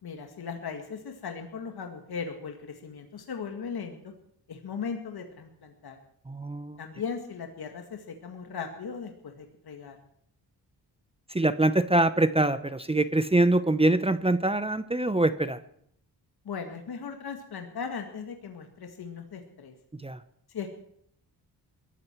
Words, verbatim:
Mira, si las raíces se salen por los agujeros o el crecimiento se vuelve lento, es momento de trasplantar. Ok. También si la tierra se seca muy rápido después de regar. Si la planta está apretada pero sigue creciendo, ¿conviene trasplantar antes o esperar? Bueno, es mejor trasplantar antes de que muestre signos de estrés. Ya. Si es